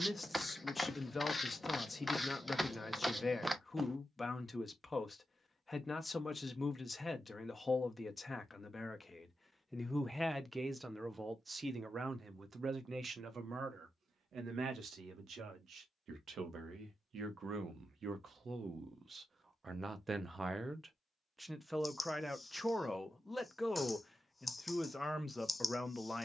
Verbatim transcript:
mists which enveloped his thoughts he did not recognize Javert, who, bound to his post, had not so much as moved his head during the whole of the attack on the barricade, and who had gazed on the revolt seething around him with the resignation of a martyr and the majesty of a judge. "Your tilbury, your groom, your clothes, are not then hired?" The unfortunate fellow cried out, "Choro, let go!" and threw his arms up around the lion.